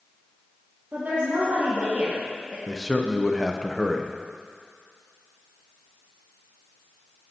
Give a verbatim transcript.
But there's nobody there. They certainly would have to hurry.